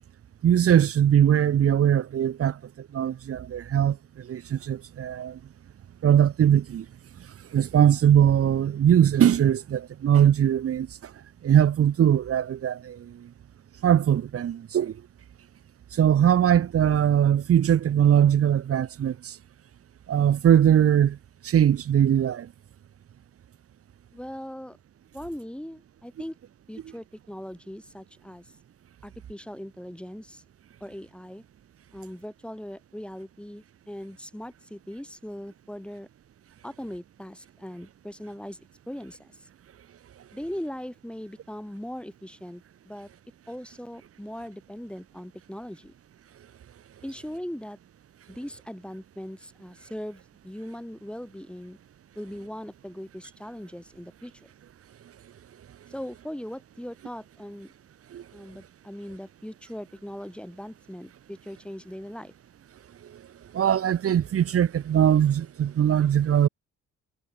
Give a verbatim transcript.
Users should be aware, be aware of the impact of technology on their health, relationships, and productivity. Responsible use ensures that technology remains a helpful tool rather than a harmful dependency. So, how might uh, future technological advancements uh, further change daily life? Well, for me, I think future technologies such as artificial intelligence or A I, um, virtual re- reality, and smart cities will further automate tasks and personalize experiences. Daily life may become more efficient, but it also more dependent on technology. Ensuring that these advancements uh, serve human well-being will be one of the greatest challenges in the future. So, for you, what's your thought on, um, the, I mean, the future technology advancement, future change daily life? Well, I think future technology, technological